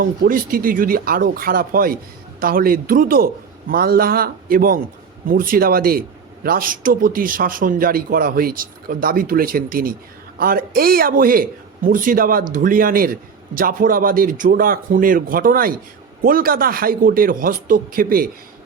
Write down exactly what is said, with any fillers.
এবং পরিস্থিতি যদি আরও খারাপ হয় তাহলে দ্রুত মালদাহা এবং মুর্শিদাবাদে রাষ্ট্রপতি শাসন জারি করা হয়েছে দাবি তুলেছেন তিনি। আর এই আবহে মুর্শিদাবাদ ধুলিয়ানের জাফরাবাদের জোড়া খুনের ঘটনায় কলকাতা হাইকোর্টের হস্তক্ষেপে